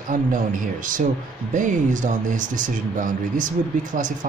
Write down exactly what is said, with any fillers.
unknown here. So based on this decision boundary, this would be classified